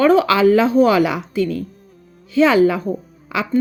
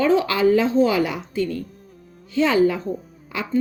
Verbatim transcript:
বড় আল্লাহওয়ালা তিনি। হে আল্লাহ, আপনার